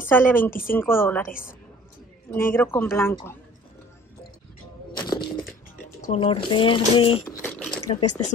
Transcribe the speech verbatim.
Sale veinticinco dólares. Negro con blanco. Color verde. Creo que este es